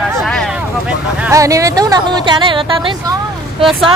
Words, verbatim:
Ờ,นี่với tú nó hư cha này và ta tin vừa xó